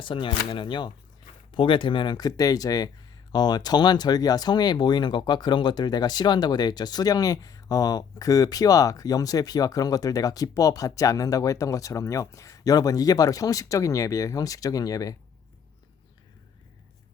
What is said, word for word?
했었냐면은요, 보게 되면은 그때 이제 어 정한 절기와 성회에 모이는 것과 그런 것들을 내가 싫어한다고 되어 있죠. 수령의 어 그 피와 그 염소의 피와 그런 것들을 내가 기뻐 받지 않는다고 했던 것처럼요, 여러분 이게 바로 형식적인 예배예요. 형식적인 예배.